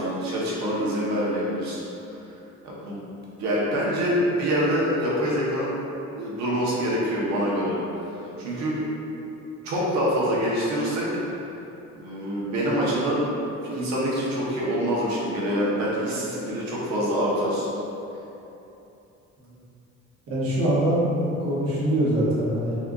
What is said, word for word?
dışarı çıkmalarına izin vermeyebiliriz. Yani bence bir yerde yapay zeka durması gerekiyor bana göre. Çünkü çok daha fazla geliştirirsek benim açımdan insanlık için çok iyi olmazmış gibi geliyor. Yani belki işsizlikleri çok fazla artar. Yani şu anda konuşuluyor zaten.